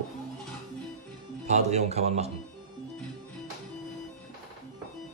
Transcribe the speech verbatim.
Ein paar Drehungen kann man machen.